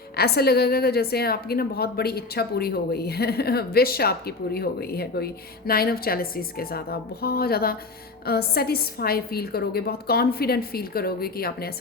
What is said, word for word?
ऐसा लगेगा कि जैसे आपकी ना बहुत बड़ी इच्छा पूरी हो गई है विश आपकी पूरी हो गई है कोई। नाइन ऑफ चैलिसेस के साथ आप बहुत ज़्यादा सेटिस्फाई फील करोगे, बहुत कॉन्फिडेंट फील करोगे कि आपने ऐसा